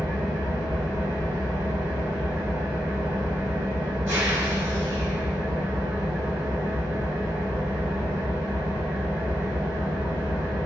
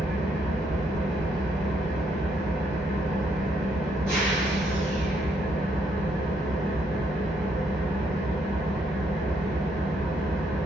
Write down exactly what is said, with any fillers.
(no speech)